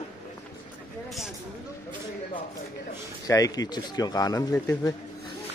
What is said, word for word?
चाय की चुस्कियों का आनंद लेते हुए